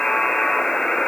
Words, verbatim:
(no speech)